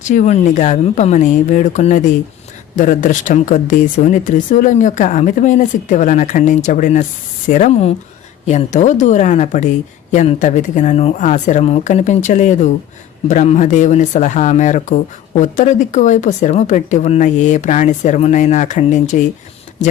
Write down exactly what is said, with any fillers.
జీవుణ్ణి గావింపమని వేడుకున్నది. దురదృష్టం కొద్దీ శివుని త్రిశూలం యొక్క అమితమైన శక్తి వలన ఖండించబడిన శిరము ఎంతో దూరాన పడి ఎంత వెతికినను ఆ శిరము కనిపించలేదు. బ్రహ్మదేవుని సలహా మేరకు ఉత్తర దిక్కు వైపు శిరము పెట్టి ఉన్న ఏ ప్రాణి శిరమునైనా ఖండించి